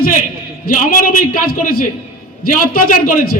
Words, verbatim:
যে আমার অভিক কাজ করেছে, যে অত্যাচার করেছে,